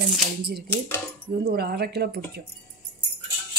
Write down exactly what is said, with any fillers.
கழிஞ்சிருக்கு. இது வந்து ஒரு அரை கிலோ பிடிக்கும்.